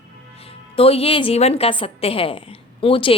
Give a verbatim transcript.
तो ये जीवन का सत्य है। ऊंचे